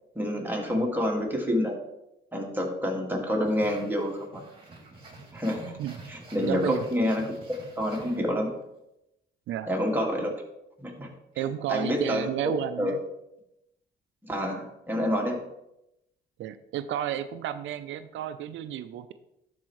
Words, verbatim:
nên anh không có coi mấy cái phim đó, anh tập toàn toàn coi đâm ngang vô không à. Để nhiều không nghe nó cũng coi nó không hiểu lắm. Yeah. Em cũng coi vậy luôn. Em cũng coi anh biết coi em béo quên rồi. À em lại nói đi. Yeah. Em coi em cũng đâm ngang vậy, em coi kiểu như nhiều bộ